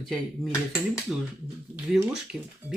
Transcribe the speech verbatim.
Хоча міряти не буду, дві ложки.